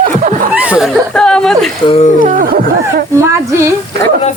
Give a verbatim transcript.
মাঝি